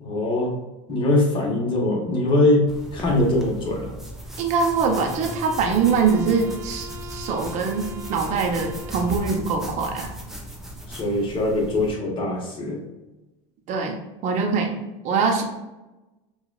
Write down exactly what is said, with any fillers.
哦，你会反应这么，你会看得这么准啊？应该会吧，就是他反应慢，只是手跟脑袋的同步率不够快啊。所以需要一个桌球大师。对，我就可以，我要